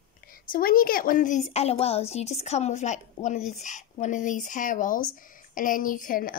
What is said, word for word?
So when you get one of these L O Ls, you just come with like one of these one of these hair rolls, and then you can